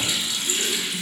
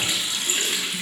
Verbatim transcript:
(no speech)